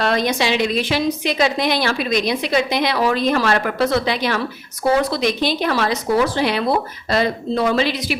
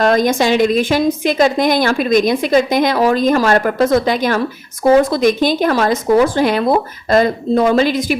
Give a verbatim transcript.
या standard deviation से करते हैं या फिर वेरिएंस से करते हैं। और ये हमारा पर्पस होता है कि हम स्कोर्स को देखें कि हमारे स्कोर्स जो हैं वो नॉर्मली डिस्ट्रीब्यूट